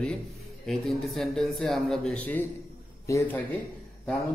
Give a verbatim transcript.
এই তিনটি সেন্টেন্সে আমরা বেশি পেয়ে থাকি। তার